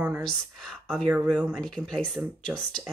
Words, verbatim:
corners of your room, and you can place them just